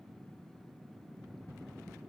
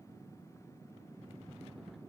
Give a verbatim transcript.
(no speech)